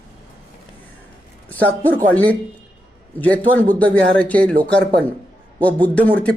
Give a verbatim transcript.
सातपूर कॉलनीत जैतवन बुद्ध विहाराचे लोकार्पण व बुद्धमूर्ती